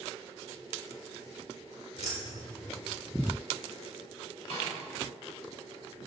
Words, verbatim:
(no speech)